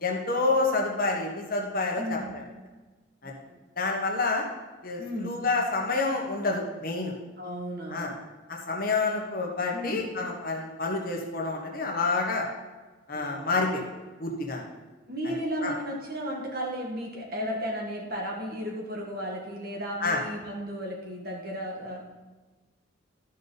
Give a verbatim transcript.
ఎంతో సదుపాయాలు, ఎన్ని సదుపాయాలో హ్మ్. చెప్పలేమండి. అది. దానివల్ల ఆహ్, హ్మ్. సులువుగా సమయం ఉండదు మెయిన్. ఆ! అవునవును. ఆ సమయానికి బట్టి హ్మ్. మనం పన్ పనులు చేసుకోవడం అన్నది అలాగా ఆహ్, మారిపోయింది పూర్తిగాను. అది. మీరిలా ఆ! మీకు నచ్చిన వంటకాల్ని మీకు ఎవరికైనా నేర్పారా? మీ ఇరుగు పొరుగు వాళ్ళకి లేదా ఆ! మీ బంధువులకి దగ్గర ఆహ్